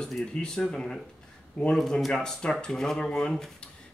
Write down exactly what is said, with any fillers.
the adhesive, and one of them got stuck to another one.